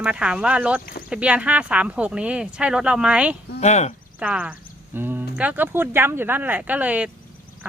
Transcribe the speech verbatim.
มาถามว่ารถทะเบียนห้าสามหกนี้ใช่รถเราไหมเออจ้าก็ก็พูดย้ำอยู่นั่นแหละก็เลย